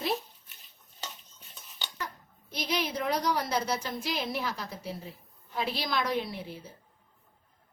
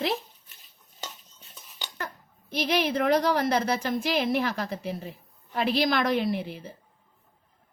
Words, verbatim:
ಈಗ ಇದ್ರೊಳಗೆ ಒಂದು ಅರ್ಧ ಚಮಚೆ ಎಣ್ಣೆ ಹಾಕಾಕತ್ತೇನ್ರಿ. ಅಡುಗೆ ಮಾಡೋ ಎಣ್ಣೆ ರೀ ಇದು.